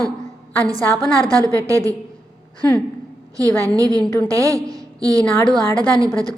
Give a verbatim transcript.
అని శాపనార్థాలు పెట్టేది. ఇవన్నీ వింటుంటే ఈనాడు ఆడదాని బ్రతుకు